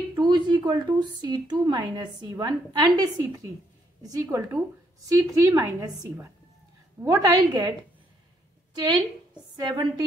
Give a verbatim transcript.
Two is equal to C to minus C one and C three is equal to C three minus C one. What I'll get? ten, seventeen.